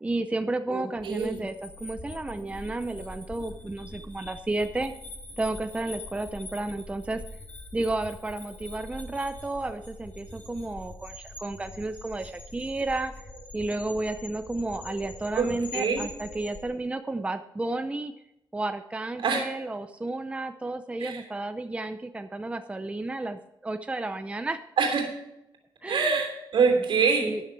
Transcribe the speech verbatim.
Y siempre pongo canciones Okey. de estas, como es en la mañana, me levanto, pues, no sé, como a las siete, tengo que estar en la escuela temprano, entonces, digo, a ver, para motivarme un rato, a veces empiezo como con Sha con canciones como de Shakira, y luego voy haciendo como aleatoramente Okey. hasta que ya termino con Bad Bunny, o Arcángel, o Ozuna, todos ellos, hasta Daddy Yankee cantando Gasolina a las ocho de la mañana. Sí. Okey.